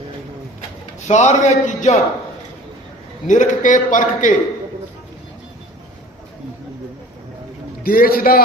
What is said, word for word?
ਸਾਰੀਆਂ ਚੀਜ਼ਾਂ ਨਿਰਖ ਕੇ ਪਰਖ ਕੇ ਦੇਸ਼ ਦਾ